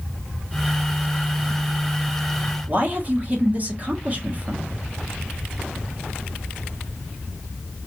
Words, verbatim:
Why have you hidden this accomplishment from me?